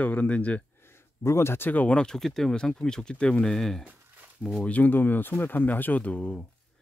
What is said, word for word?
그런데 이제 물건 자체가 워낙 좋기 때문에, 상품이 좋기 때문에 뭐 이 정도면 소매 판매 하셔도